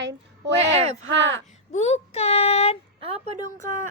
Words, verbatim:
W F H. Bukan. Apa dong, Kak?